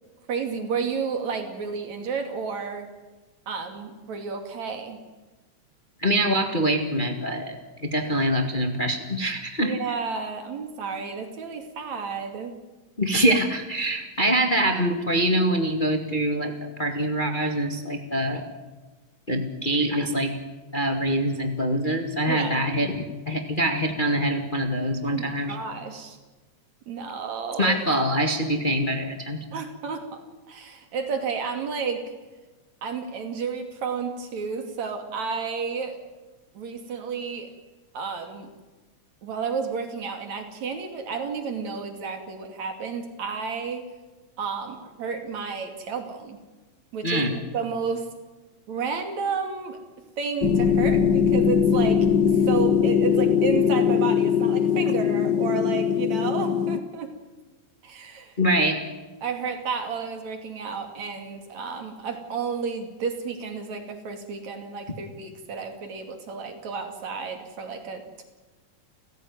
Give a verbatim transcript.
Crazy. Were you like really injured or um, were you okay? I mean, I walked away from it, but it definitely left an impression. Yeah, I'm sorry. That's really sad. Yeah, I had that happen before. You know, when you go through like the parking garage and it's like the the gate is like uh, raises and closes. I had Yeah. that hit. I hit- I got hit on the head with one of those one Oh my time. gosh. It's my No. fault. I should be paying better attention. It's okay. I'm like, I'm injury prone too. So I recently, um, while I was working out, and I can't even, I don't even know exactly what happened. I um, hurt my tailbone, which is the Mm. most random thing to hurt because it's like, so it, it's like inside my body. It's not like a finger or like, you know. Right. I heard that while I was working out, and um, I've only this weekend is like the first weekend in like three weeks that I've been able to like go outside for like a